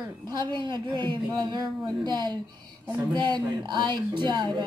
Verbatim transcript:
Having a dream of everyone dead, and then I died.